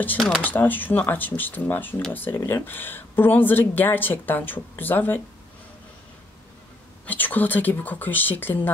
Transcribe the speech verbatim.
açılmamıştı ama şunu açmıştım ben. Şunu gösterebilirim. Bronzer'ı gerçekten çok güzel ve çikolata gibi kokuyor şeklinden.